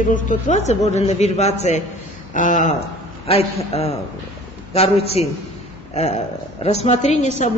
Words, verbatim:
Որդոտվածը, որը նվիրված է այդ կառույցին, рассмотрение